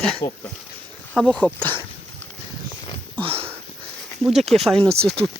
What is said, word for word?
Хопта. Або хопта. Будь-яке файно цвітуть